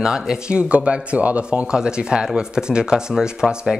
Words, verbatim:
Not if you go back to all the phone calls that you've had with potential customers, prospects,